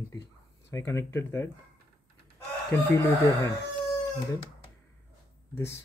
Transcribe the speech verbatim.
So I connected that. You can feel with your hand. Okay. This